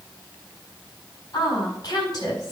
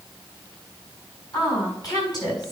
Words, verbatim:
R. Countess.